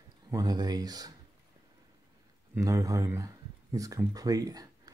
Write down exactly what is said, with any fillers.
one of these. No home is complete